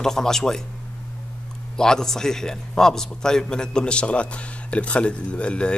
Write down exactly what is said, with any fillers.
رقم عشوائي وعدد صحيح يعني ما بزبط. هاي من ضمن الشغلات اللي بتخلي